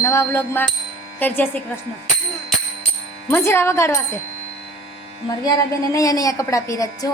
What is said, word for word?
નવા વ્લોગમાં કરી જય શ્રી કૃષ્ણ. મંજીરા વગાડવા છે અમારા વ્યારા બેને નયા નયા કપડાં પહેર્યા જો.